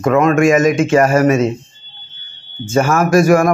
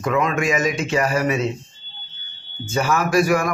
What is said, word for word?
ground reality क्या है मेरी, जहाँ पे जो है ना